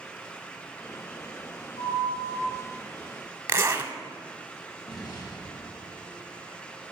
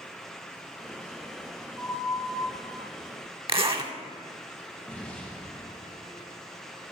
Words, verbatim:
(no speech)